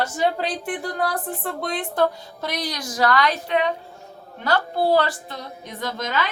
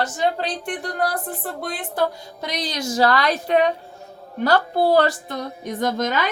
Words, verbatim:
Може прийти до нас особисто, приїжджайте на пошту і забирайте.